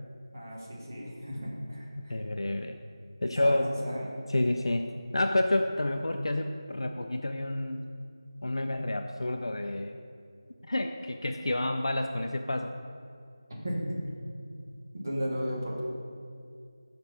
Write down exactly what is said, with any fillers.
Ah, sí, sí. Breve, breve. De Se sabe, se hecho, sabe. sí, sí, sí. Nada, cuatro también porque hace re poquito vi un, un meme re absurdo de que, que esquivaban balas con ese paso. ¿Dónde lo veo, papi?